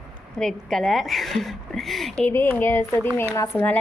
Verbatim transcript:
Red colour. இது எங்கள் சுதி மேமா சொன்னால